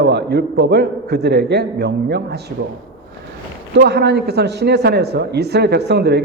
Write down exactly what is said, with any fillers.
율법을 그들에게 명령하시고 또 하나님께서는 시내산에서 이스라엘 백성들에게